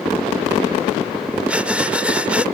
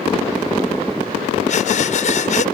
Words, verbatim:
(no speech)